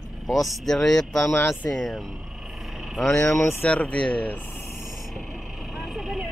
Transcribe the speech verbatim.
Post dari Pamasin. Ano yung service?